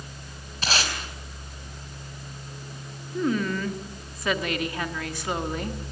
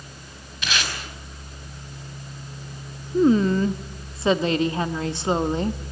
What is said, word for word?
"Hmm," said Lady Henry, slowly.